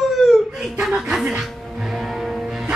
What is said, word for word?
玉かずら。